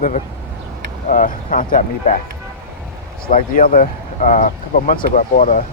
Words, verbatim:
of a uh, contact me back. It's like the other uh, couple months ago, I bought a